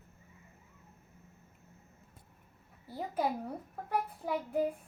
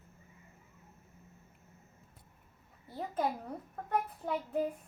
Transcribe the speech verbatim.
You can move puppets like this.